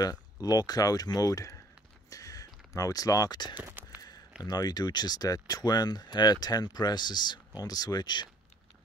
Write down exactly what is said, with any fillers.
the lockout mode. Now it's locked, and now you do just uh, ten presses on the switch.